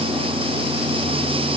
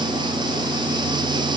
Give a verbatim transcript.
(no speech)